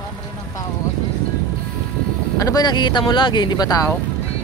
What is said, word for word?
Ano ba yung nakikita mo lagi? Hindi ba tao?